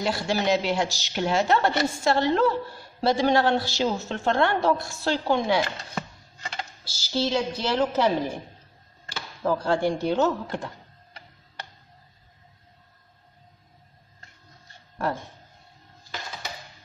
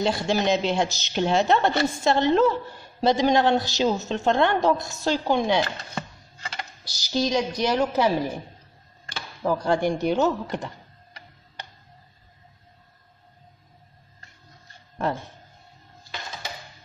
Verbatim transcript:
اللي خدمنا به هذا الشكل هذا غادي نستغلوه مادامنا غنخشيوه في الفران. دونك خصو يكون الشكيلات ديالو كاملين. دونك غادي نديروه هكذا. فوالا